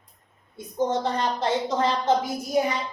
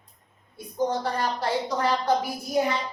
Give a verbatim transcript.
इसको होता है आपका, एक तो है आपका बीजीए है,